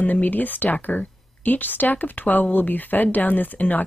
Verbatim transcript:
the media stacker, each stack of twelve will be fed down this inoculation